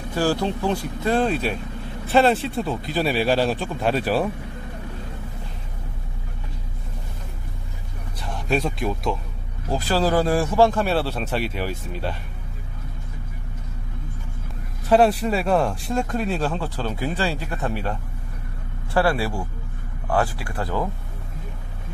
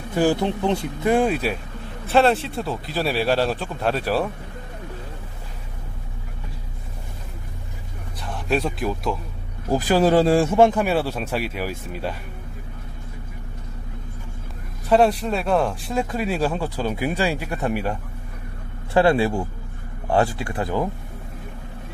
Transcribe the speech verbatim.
시트, 통풍 시트, 이제 차량 시트도 기존의 메가랑은 조금 다르죠. 자, 변속기 오토. 옵션으로는 후방 카메라도 장착이 되어 있습니다. 차량 실내가 실내 클리닝을 한 것처럼 굉장히 깨끗합니다. 차량 내부 아주 깨끗하죠.